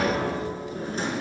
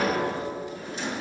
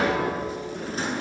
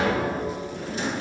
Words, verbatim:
(no speech)